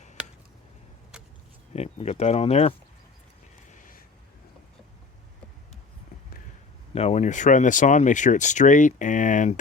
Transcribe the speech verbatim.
Okay, we got that on there. Now when you're threading this on, make sure it's straight and